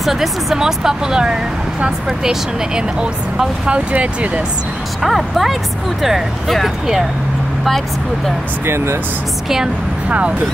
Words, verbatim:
So this is the most popular transportation in Osaka. How, how do I do this? Ah, bike scooter. Look yeah. at here. Bike scooter. Scan this. Scan how?